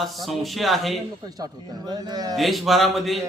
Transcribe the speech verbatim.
संशय आहे देशभरामध्ये